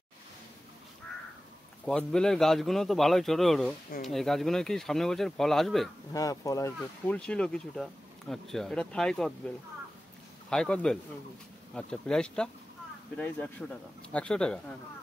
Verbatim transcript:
কদবেলের গাছগুলো তো ভালোই ছোট ছোট, এই গাছগুলো কি সামনে বছর ফল আসবে? হ্যাঁ ফল আসবে, ফুল ছিল কিছুটা। আচ্ছা, এটা থাই কদবেল। থাই কদবেল, আচ্ছা। প্রাইসটা? প্রাইস একশো টাকা। একশো টাকা? হ্যাঁ।